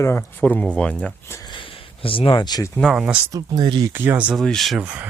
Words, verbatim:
формування. Значить, на наступний рік я залишив